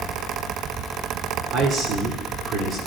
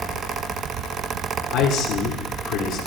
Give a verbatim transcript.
I see, praised